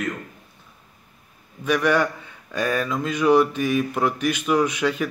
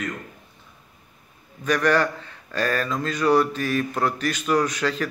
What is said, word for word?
Βέβαια, ε, νομίζω ότι πρωτίστως έχετε